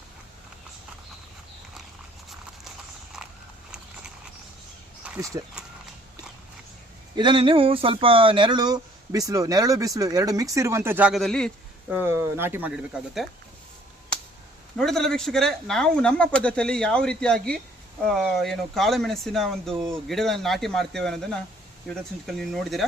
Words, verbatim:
ಇಷ್ಟೇ. ಇದನ್ನು ನೀವು ಸ್ವಲ್ಪ ನೆರಳು ಬಿಸಿಲು ನೆರಳು ಬಿಸಿಲು ಎರಡು ಮಿಕ್ಸ್ ಇರುವಂಥ ಜಾಗದಲ್ಲಿ ನಾಟಿ ಮಾಡಿಡಬೇಕಾಗುತ್ತೆ. ನೋಡಿದ್ರಲ್ಲ ವೀಕ್ಷಕರೇ, ನಾವು ನಮ್ಮ ಪದ್ಧತಿಯಲ್ಲಿ ಯಾವ ರೀತಿಯಾಗಿ ಏನು ಕಾಳುಮೆಣಸಿನ ಒಂದು ಗಿಡಗಳನ್ನು ನಾಟಿ ಮಾಡ್ತೇವೆ ಅನ್ನೋದನ್ನು ಇವತ್ತು ಸಂಚಿಕೆಯಲ್ಲಿ ನೀವು ನೋಡಿದ್ದೀರಾ.